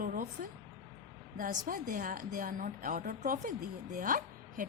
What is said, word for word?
chlorophyll. That's why they are they are not autotrophic. They, they are